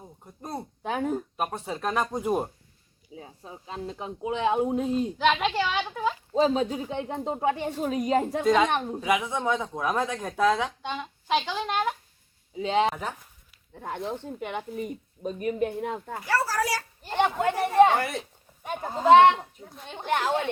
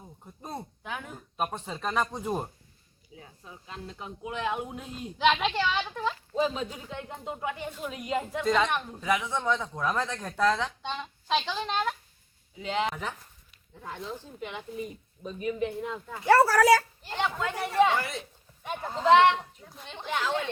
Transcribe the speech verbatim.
વખતનું તાણ તો આપણે સરકાર ના પૂછવો લે સરકારને કંકોળે આલું નહીં રાજા કેવા તો તમે ઓય મજૂરી કરી કાન તો ટોટિયા સો લઈ ગયા સરકાર આલું રાજા તો મારા ઘોડામાં તા ખેતા હતા તાણ સાયકલ લઈને આલા લે રાજા રાજા છે પેલા પેલી બગીમ બેહીને આવતા એવું કરો લે એલા કોઈ નહીં લે એ ચકુબા લે આવો લે